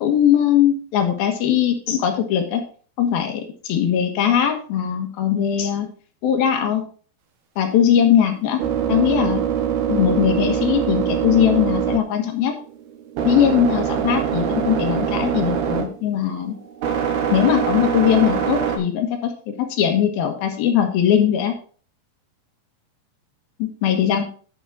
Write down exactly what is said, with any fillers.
cũng ơ, là một ca sĩ cũng có thực lực đấy, không phải chỉ về ca hát mà còn về, ờ, vũ đạo và tư duy âm nhạc nữa. Tao nghĩ là một người nghệ sĩ thì cái tư duy âm nhạc sẽ là quan trọng nhất. Dĩ nhiên, ờ, giọng hát thì vẫn không thể làm cãi gì được rồi, nhưng mà nếu mà có một tư duy âm nhạc tốt thì vẫn sẽ có thể phát triển như kiểu ca sĩ Hoàng Thùy Linh vậy á. Mày thì sao?